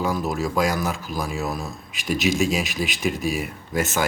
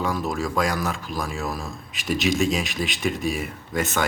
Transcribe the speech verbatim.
falan da oluyor. Bayanlar kullanıyor onu. İşte cildi gençleştirdiği vesaire.